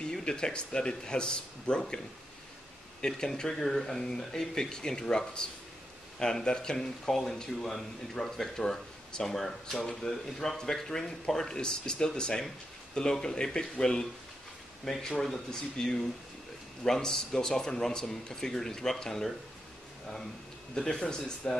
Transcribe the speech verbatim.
C P U detects that it has broken, it can trigger an A P I C interrupt, and that can call into an interrupt vector somewhere. So the interrupt vectoring part is, is still the same. The local A P I C will make sure that the C P U runs, goes off and runs some configured interrupt handler. Um, the difference is that